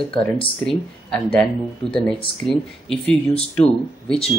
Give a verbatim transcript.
the current screen and then move to the next screen. If you use two, which